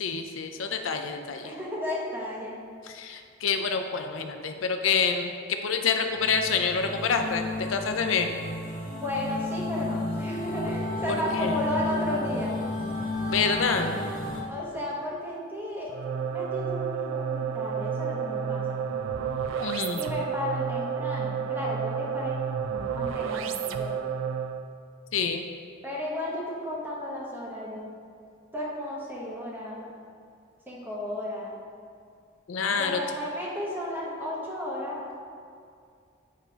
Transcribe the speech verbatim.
Sí, sí, son detalles, detalles. Detalle. Que bueno, bueno, imagínate. Espero que, que pudiste recuperar el sueño. ¿Lo recuperaste? ¿Descansaste bien? Bueno, sí, pero no. Se ¿Por me qué? acumuló el otro día. ¿Verdad? O sea, porque es que me estoy durmiendo muy tarde, eso es lo que me pasa. Y Mm, me paro temprano. Claro, yo estoy por ahí mantenerme despierta. sí. Pero igual yo estoy contando las horas ya. Duermo seis horas, cinco horas. Aunque Claro. normalmente son las ocho horas,